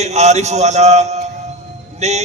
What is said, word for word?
आरिफ वाला ने